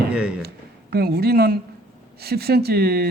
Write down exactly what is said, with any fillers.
예, 예. 그럼 우리는 십 센티미터